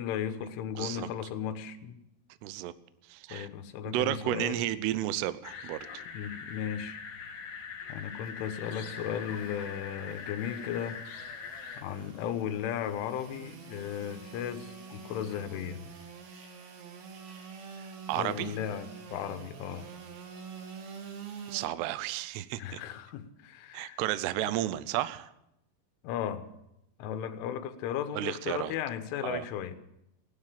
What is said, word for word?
لا يدخل فيهم جون يخلص بالظبط الماتش. بالظبط. طيب أسألك أنا دورك سؤال. وننهي بيه المسابقة برضه. م- ماشي. أنا كنت أسألك سؤال آه، جميل كده عن أول لاعب عربي آه، فاز بالكرة الذهبية. أول عربي. لاعب عربي اه صعب قوي. الكرة الذهبية عموما صح؟ اه أقول لك أقول لك اختيارات قول وأقول لي لك اختيارات اختيارات. يعني تسهل عليك اه شوية.